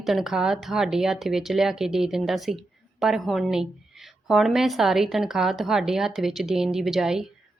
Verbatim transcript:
ਤਨਖਾਹ ਤੁਹਾਡੇ ਹੱਥ ਵਿੱਚ ਲਿਆ ਕੇ ਦੇ ਦਿੰਦਾ ਸੀ, ਪਰ ਹੁਣ ਨਹੀਂ। ਹੁਣ ਮੈਂ ਸਾਰੀ ਤਨਖਾਹ ਤੁਹਾਡੇ ਹੱਥ ਵਿੱਚ ਦੇਣ ਦੀ ਬਜਾਏ